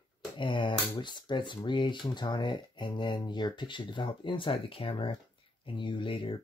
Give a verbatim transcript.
and which spread some reagent on it, and then your picture developed inside the camera, and you later